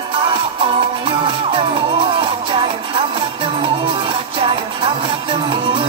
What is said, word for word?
(no speech)